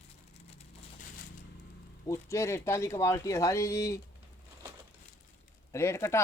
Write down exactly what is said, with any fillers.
ਉੱਚੇ ਰੇਟਾਂ ਦੀ ਕੁਆਲਿਟੀ ਹੈ ਸਾਰੀ ਜੀ। ਰੇਟ ਘਟਾ